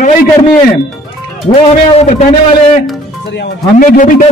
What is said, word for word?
कार्रवाई करनी है वो हमें वो बताने वाले हैं। हमने जो भी